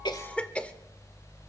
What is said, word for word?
(no speech)